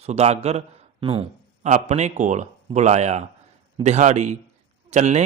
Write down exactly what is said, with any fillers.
ਸੁਦਾਗਰ ਨੂੰ ਆਪਣੇ ਕੋਲ ਬੁਲਾਇਆ। ਦਿਹਾੜੀ ਚੱਲੇ